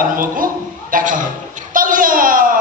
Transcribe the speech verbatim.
Mo ko, daksa. Talia!